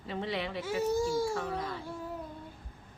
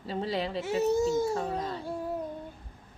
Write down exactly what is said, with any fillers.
ยังไม่แรงเลยก็กินข้าวลาย